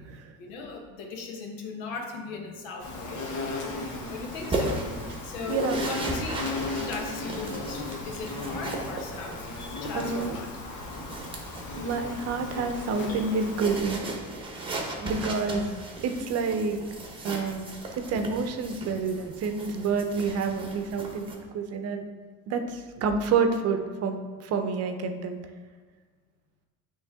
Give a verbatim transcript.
you know, the dishes into North Indian and South Indian. Don't you think so? So what do you see? Who does you see the most? Is it North or South? Chas or Um, what? my heart has South Indian cuisine because it's like uh, it's emotions built. And since birth, we have only South Indian cuisine, and that's comfort food for for me. I can tell.